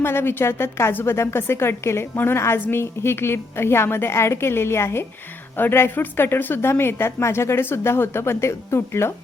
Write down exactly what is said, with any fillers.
मला विचारतात काजू बदाम कसे कट केले, म्हणून आज मी ही क्लिप ह्यामध्ये ॲड केलेली आहे. ड्रायफ्रूट्स कटरसुद्धा मिळतात, माझ्याकडे सुद्धा होतं पण ते तुटलं.